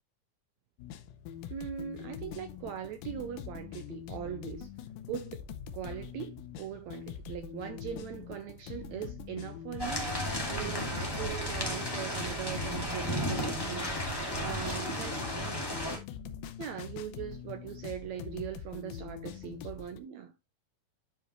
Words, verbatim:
Hmm, I think like quality over quantity always. Put quality over quantity. Like one genuine connection is enough for you. You don't have to wait around for another one genuine connection. Um, but yeah, you just what you said, like real from the start is same for one. Yeah.